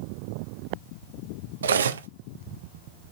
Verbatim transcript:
(no speech)